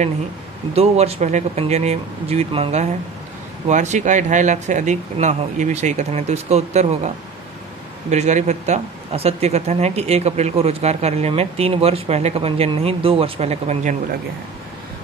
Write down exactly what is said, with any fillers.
नहीं, दो वर्ष पहले का पंजीयन ये जीवित मांगा है। वार्षिक आय ढाई लाख से अधिक ना हो, ये भी सही कथन है। तो इसका उत्तर होगा बेरोजगारी भत्ता। असत्य कथन है कि एक अप्रैल को रोजगार कार्यालय में तीन वर्ष पहले का पंजीयन नहीं, दो वर्ष पहले का पंजीयन बोला गया है।